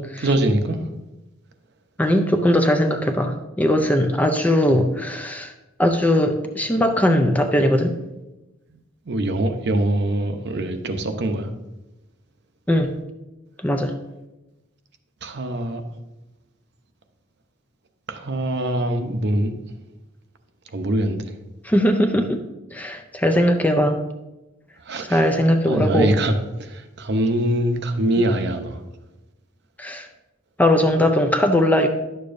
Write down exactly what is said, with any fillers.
부서지니까. 아니, 조금 더 잘 생각해봐. 이것은 아주, 아주 신박한 답변이거든? 뭐 영어, 영어를 좀 섞은 거야. 응, 맞아. 카, 카문, 어, 모르겠는데. 잘 생각해봐. 잘 생각해보라고. 아니, 감, 감, 감미아야. 바로 정답은 카놀라유.